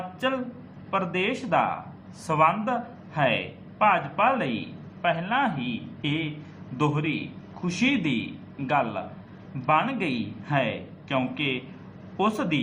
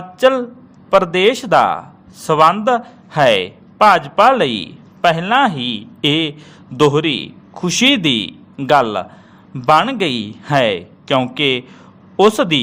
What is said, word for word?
ਹਿਮਾਚਲ ਪ੍ਰਦੇਸ਼ ਦਾ ਸੰਬੰਧ ਹੈ। ਭਾਜਪਾ ਲਈ ਪਹਿਲਾਂ ਹੀ ਇਹ ਦੋਹਰੀ ਖੁਸ਼ੀ ਦੀ ਗੱਲ ਬਣ ਗਈ ਹੈ, ਕਿਉਂਕਿ ਉਸ ਦੀ